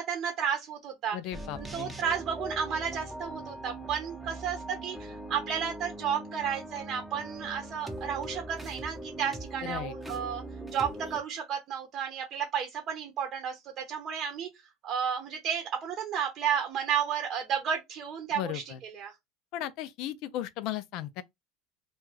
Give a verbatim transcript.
त्यांना त्रास होत होता. अरे आणि तो बापरे! त्रास बघून आम्हाला जास्त होत होता. पण कसं असतं, की आपल्याला तर जॉब करायचा आहे ना, आपण असं राहू शकत नाही ना, की त्याच ठिकाणी राइट. राहून अ, जॉब तर करू शकत नव्हतं आणि आपल्याला पैसा पण इम्पोर्टंट असतो. त्याच्यामुळे आम्ही अ, म्हणजे ते आपण म्हणतात ना, आपल्या मनावर अ, दगड ठेवून त्या गोष्टी बरोबर. केल्या. पण आता ही जी गोष्ट मला सांगताय